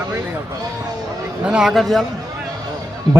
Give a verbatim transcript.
ના ના આગળ ચાલો